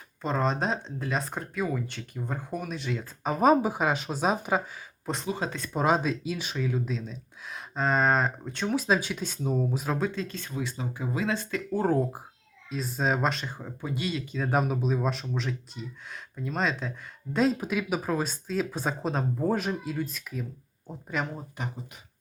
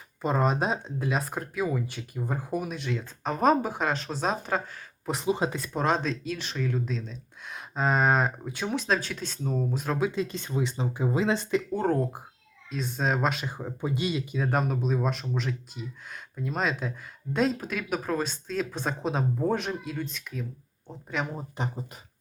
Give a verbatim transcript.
Порада для скорпіончиків, верховний жрець. А вам би хорошо завтра послухатись поради іншої людини. Е, чомусь навчитись новому, зробити якісь висновки, винести урок із ваших подій, які недавно були в вашому житті. Понімаєте? День потрібно провести по законам Божим і людським. От прямо от так от.